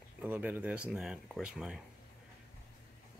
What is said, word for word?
a little bit of this and that. Of course, my